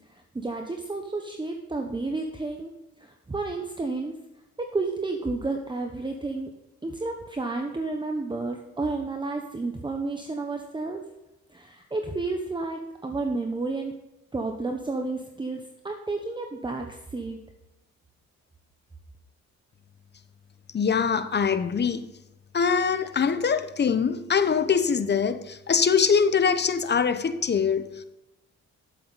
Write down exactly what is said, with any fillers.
Gadgets also shape the way we think. For instance, we quickly Google everything instead of trying to remember or analyze information ourselves. It feels like our memory and problem solving skills are taking a back seat. Yeah, I agree. And another thing I notice is that uh, social interactions are affected.